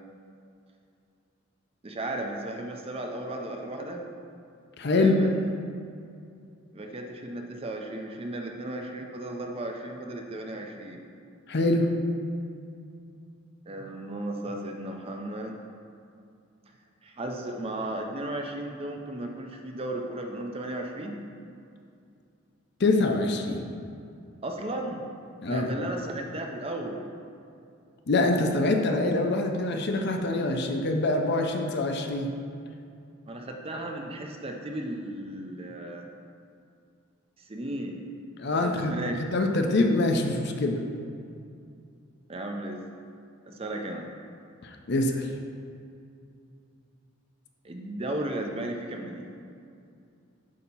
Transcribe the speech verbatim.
مش عارف، بس بحب استبعد اول واحده واخر واحده. حلو. يبقى كده شلنا تسعة وعشرين وشلنا ال اتنين وعشرين، فاضل ال اربعة وعشرين، فاضل ال تمانية وعشرين. حلو. اللهم صل على سيدنا محمد. حاسس مع اتنين وعشرين ده ممكن ما يكونش فيه دوري كوره، بنقول تمانية وعشرين. تسعة وعشرين اصلا يعني ده اللي انا استبعدتها في الاول. لا انت استبعدت، انا قايل اول واحده اتنين وعشرين اخر واحده تمانية وعشرين، كده بقى اربعة وعشرين تسعة وعشرين. انا خدتها من حيث ترتيب السنين. اه انت خدتها بالترتيب، ماشي مش مشكله. يا عم لازم اسالك انا. اسال. الدوري الاسباني فيه كام نادي؟